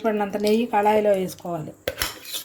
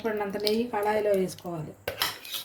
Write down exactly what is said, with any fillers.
పడినంత నెయ్యి కళాయిలో వేసుకోవాలి.